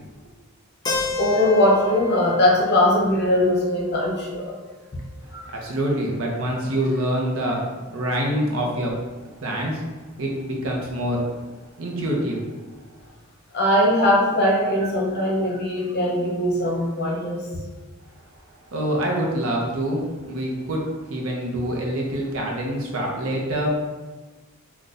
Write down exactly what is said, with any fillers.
Overwatering, uh, that's a classic beginner mistake, I'm sure. Absolutely, but once you learn the rhyme of your plants, it becomes more intuitive. I'll have to try it again sometime. Maybe you can give me some pointers. Oh, I would love to. We could even do a little garden swap later.